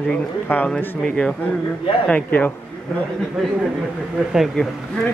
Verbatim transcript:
Hi, nice to meet you. Thank you. Thank you.